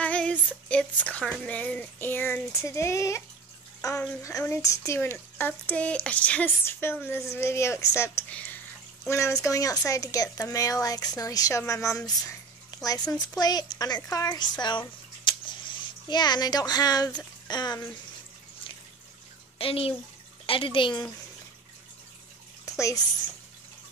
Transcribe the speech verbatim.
Guys, it's Carmen, and today um, I wanted to do an update. I just filmed this video, except when I was going outside to get the mail, I accidentally showed my mom's license plate on her car, so yeah, and I don't have um, any editing place